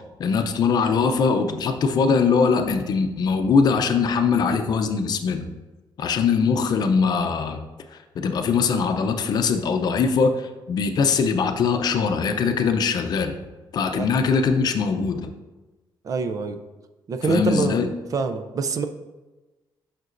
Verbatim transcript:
لانها تتمرن على الوقفه، وبتتحط في وضع اللي هو لا انت موجوده عشان نحمل عليك وزن جسمنا. عشان المخ لما بتبقى في مثلا عضلات فلاسد او ضعيفه بيكسل يبعت لها اشاره، هي كده كده مش شغاله، فاكنها كده كده مش موجوده. ايوه ايوه. لكن انت فاهم ما ازاي؟ فاهم بس